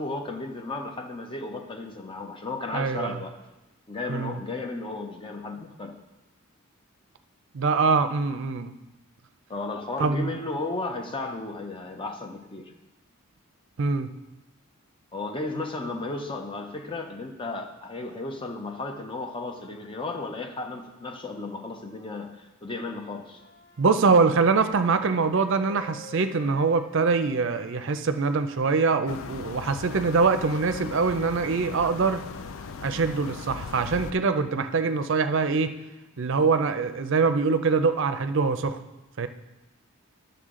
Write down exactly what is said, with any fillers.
وهو كان بينزل معاهم لحد ما زهق وبطل ينزل معاهم عشان هو كان عايز ايوه يشتغل ايوه لوحده. جايه منه مم. جايه منه هو، مش جايه من حد مختلف. ده اه امم أمم. فلو الحوار جه طب منه هو هيساعده، هي- هيبقى احسن بكتير. امم هو جايز مثلا لما يوصل على الفكره ان انت هي- هيوصل لمرحله ان هو خلاص الانهيار، ولا يلحق نف- نفسه قبل ما خلاص الدنيا تضيع منه خالص. بص، هو اللي خلاني افتح معاك الموضوع ده ان انا حسيت ان هو ابتدى ي- يحس بندم شويه، و- و- وحسيت ان ده وقت مناسب قوي ان انا ايه اقدر اشده للصح. فعشان كده كنت محتاج النصايح بقى ايه اللي هو انا زي ما بيقولوا كده دق على الحديد وهو سخن، فاهم؟